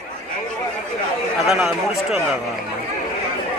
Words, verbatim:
அதான் நான் முடிச்சுட்டு வந்தாங்க.